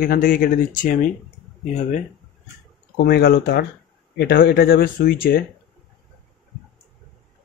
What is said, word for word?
এখান থেকে কেটে দিচ্ছি আমি এইভাবে, কমে গেল তার। এটা এটা যাবে সুইচে,